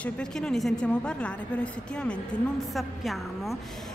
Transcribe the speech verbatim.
Perché noi ne sentiamo parlare, però effettivamente non sappiamo